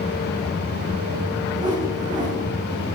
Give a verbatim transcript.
(no speech)